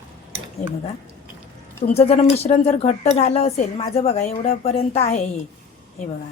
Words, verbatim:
हे बघा, तुमचं जर मिश्रण जर घट्ट झालं असेल, माझं बघा एवढंपर्यंत आहे हे हे बघा